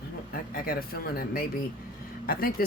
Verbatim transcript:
I, don't, I, I got a feeling that maybe, I think this